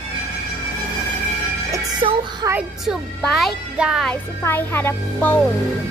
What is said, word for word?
It's so hard to bike, guys, if I had a phone.